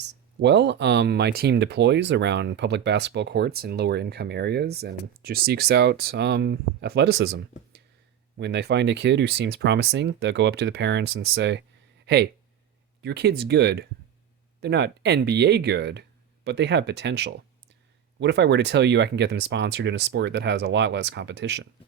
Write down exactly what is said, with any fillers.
Well, um, my team deploys around public basketball courts in lower income areas and just seeks out um, athleticism. When they find a kid who seems promising, they'll go up to the parents and say, hey, your kid's good. They're not N B A good, but they have potential. What if I were to tell you I can get them sponsored in a sport that has a lot less competition?